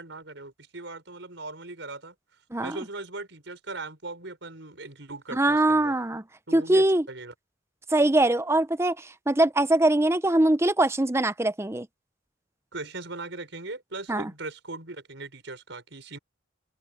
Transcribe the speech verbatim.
ना करे हो। पिछली बार तो मतलब नॉर्मली करा था। मैं हाँ सोच रहा हूँ इस बार टीचर्स का रैंप वॉक भी अपन इंक्लूड करते हैं इसके अंदर, हाँ, तो वो भी क्योंकि अच्छा लगेगा। सही कह रहे हो। और पता है मतलब ऐसा करेंगे ना कि हम उनके लिए क्वेश्चंस बना के रखेंगे। क्वेश्चंस बना के रखेंगे, प्लस हाँ एक ड्रेस कोड भी रखेंगे टीचर्स का कि इसी